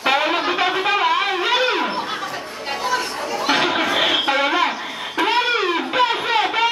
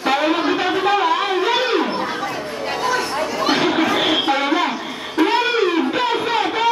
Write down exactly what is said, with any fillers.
Saya masih tahu tahu aja. Ayo lah.